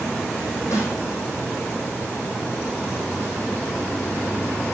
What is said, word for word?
(no speech)